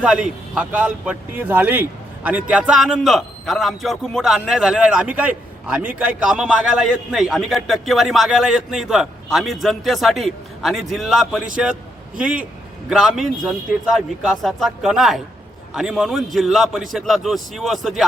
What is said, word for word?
झाली, हकालपट्टी झाली आणि त्याचा आनंद, कारण आमच्यावर खूप मोठा अन्याय झालेला आहे. आम्ही काय आम्ही काही कामं मागायला येत नाही, आम्ही काही टक्केवारी मागायला येत नाही. इथं आम्ही जनतेसाठी, आणि जिल्हा परिषद ही ग्रामीण जनतेचा विकासाचा कणा आहे आणि म्हणून जिल्हा परिषदला जो शिवस्त जी